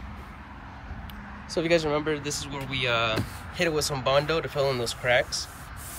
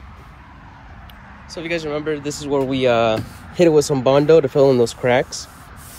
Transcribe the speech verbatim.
So if you guys remember, this is where we uh, hit it with some Bondo to fill in those cracks.